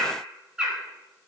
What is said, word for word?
(no speech)